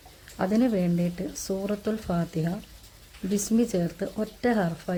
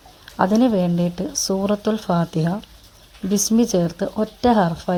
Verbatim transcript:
അതിന് വേണ്ടിയിട്ട് സൂറത്തുൽ ഫാത്തിഹ ബിസ്മി ചേർത്ത് ഒറ്റ ഹർഫായി